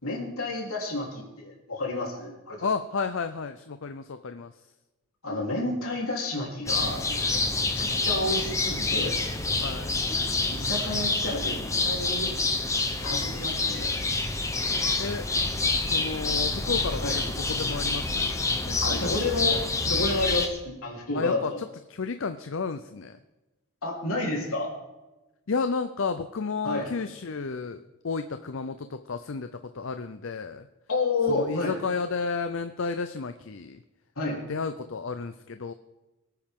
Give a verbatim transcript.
明太だし巻きってわかります？あ、はいはいはい、わかりますわかります。あの明太だし巻きがめちゃくちゃ美味しくて、はい、居酒屋来たら絶対に食べますね。え、福岡の大学どこでもあります？あ、どこでもどこでもあります。あ、福岡。あ、やっぱちょっと距離感違うんですね。あ、ないですか？いや、なんか僕も九州、大分、熊本とか住んでたことあるんで、その居酒屋で明太だし巻き出会うことあるんですけど、